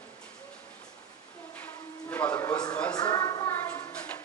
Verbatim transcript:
Hier war der Postmeister.